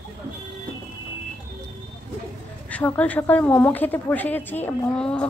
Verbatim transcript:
সকাল সকাল মোমো খেতে বসে গেছি। মোমো